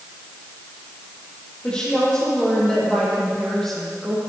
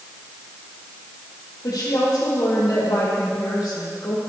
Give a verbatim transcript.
But she also learned that by comparison, Goku